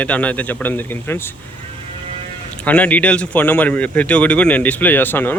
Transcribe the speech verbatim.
అయితే అన్న అయితే చెప్పడం జరిగింది ఫ్రెండ్స్. అన్న డీటెయిల్స్ ఫోన్ నెంబర్ ప్రతి ఒక్కటి కూడా నేను డిస్ప్లే చేస్తాను.